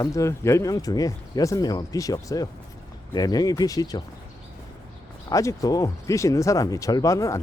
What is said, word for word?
사람들 열 명 중에 여섯 명은 빚이 없어요. 네 명이 빚이 있죠. 아직도 빚이 있는 사람이 절반은 안